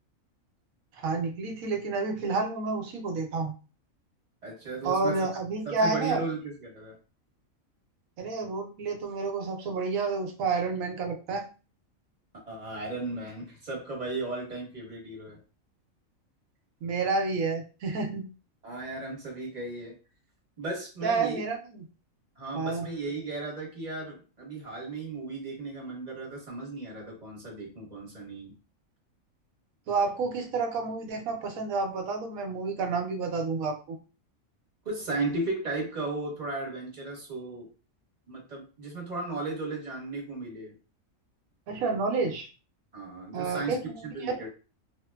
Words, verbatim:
हाँ निकली थी, लेकिन अभी फिलहाल में मैं उसी को देखा हूँ। अच्छा, तो उसमें और सबसे अभी क्या सबसे है बढ़िया ना, रोल किसका लगा? अरे रोल प्ले तो मेरे को सबसे बढ़िया उसका आयरन मैन का लगता है। आयरन मैन सबका भाई ऑल टाइम फेवरेट हीरो है। मेरा भी है। हाँ यार, हम सभी का ही है। बस मैं क्या है यही, मेरा ना। हाँ बस मैं हाँ यही कह रहा था कि यार अभी हाल में ही मूवी देखने का मन कर रहा था, समझ नहीं आ रहा था कौन सा देखूं कौन सा नहीं। तो आपको किस तरह का मूवी देखना पसंद है, आप बता दो, मैं मूवी का नाम भी बता दूंगा आपको। कुछ साइंटिफिक टाइप का हो, थोड़ा एडवेंचरस हो, मतलब जिसमें थोड़ा नॉलेज वॉलेज जानने को मिले। अच्छा नॉलेज। हाँ, जो साइंस एक फिक्शन मूवी है, रिलेटेड।